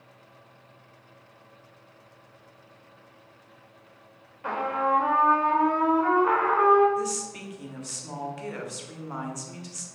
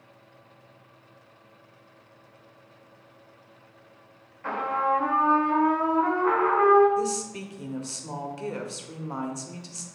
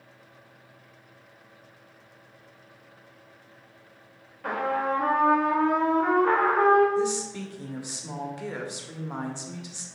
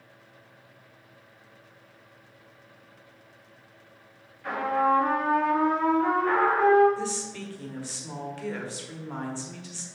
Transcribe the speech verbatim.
This speaking of small gifts reminds me to